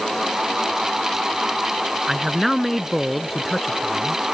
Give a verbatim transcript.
I have now made bold to touch upon